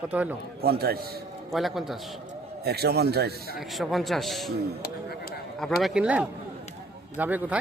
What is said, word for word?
কত হলো? পঞ্চাশ। কয় লাখ পঞ্চাশ? একশো পঞ্চাশ। একশো পঞ্চাশ আপনারা কিনলেন? যাবে কোথায়?